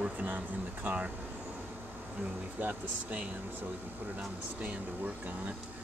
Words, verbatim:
working on in the car. And we've got the stand, so we can put it on the stand to work on it.